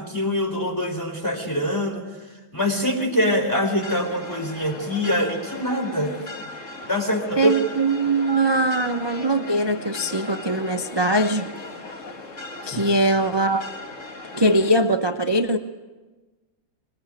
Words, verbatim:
que um ou dois anos está tirando, mas sempre quer ajeitar alguma coisinha aqui e ali, que nada. Dá certo não. Teve uma, uma blogueira que eu sigo aqui na minha cidade, que ela queria botar aparelho,